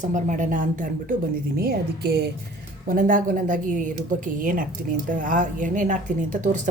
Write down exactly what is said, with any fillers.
ಸಾಂಬಾರು ಮಾಡೋಣ ಅಂತ ಅಂದ್ಬಿಟ್ಟು ಬಂದಿದ್ದೀನಿ. ಅದಕ್ಕೆ ಒಂದೊಂದಾಗಿ ಒಂದೊಂದಾಗಿ ರುಬ್ಬಕ್ಕೆ ಏನು ಹಾಕ್ತೀನಿ ಅಂತ ಆ ಏನೇನು ಹಾಕ್ತೀನಿ ಅಂತ ತೋರಿಸ್ತಾ